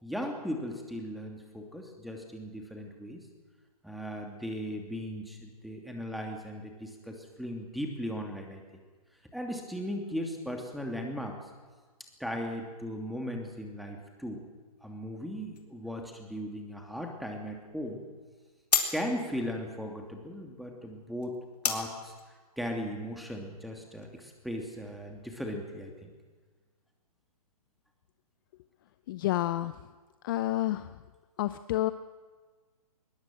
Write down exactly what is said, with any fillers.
Young people still learn focus just in different ways. Uh, they binge, they analyze, and they discuss film deeply online, I think. And streaming creates personal landmarks tied to moments in life too. A movie watched during a hard time at home can feel unforgettable, but both paths carry emotion, just uh, expressed uh, differently, I think. Yeah. Uh, after